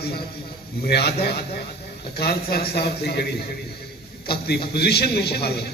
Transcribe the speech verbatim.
ਮਰਿਆਦਾ ਅਕਾਲ ਤਖਤ ਸਾਹਿਬ ਦੀ ਜਿਹੜੀ ਤਖਤ ਦੀ ਪੋਜੀਸ਼ਨ ਨੂੰ ਬਹਾਲ